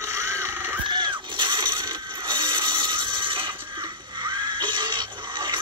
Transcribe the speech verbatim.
(no speech)